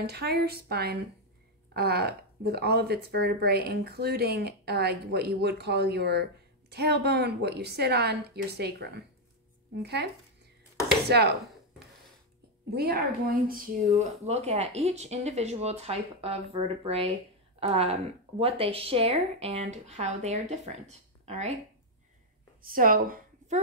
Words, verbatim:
entire spine uh, with all of its vertebrae, including uh, what you would call your tailbone, what you sit on, your sacrum. Okay? So, we are going to look at each individual type of vertebrae, um, what they share, and how they are different. All right? So,